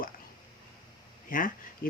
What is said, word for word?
Ya,